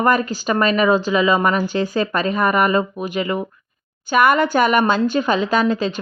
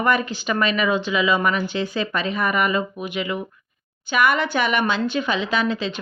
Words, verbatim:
వారికి ఇష్టమైన రోజులలో మనం చేసే పరిహారాలు, పూజలు చాలా చాలా మంచి ఫలితాన్ని తెచ్చి